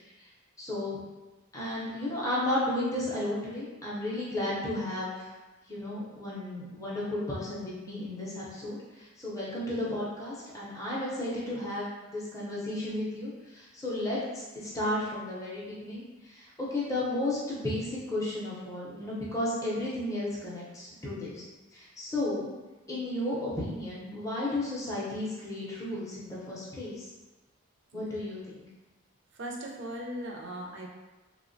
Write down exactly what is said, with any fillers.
So, and you know, I'm not doing this alone today. I'm really glad to have, you know, one wonderful person with me in this episode. So, welcome to the podcast, and I'm excited to have this conversation with you. So, let's start from the very beginning. Okay, the most basic question of all, you know, because everything else connects to this. So, in your opinion, why do societies create rules in the first place? What do you think? First of all, uh, I